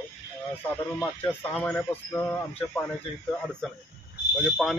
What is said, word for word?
साधारण मागच्या सहा महिन्यापासून आमच्या पाण्याची इथं अडचण आहे. म्हणजे पाणी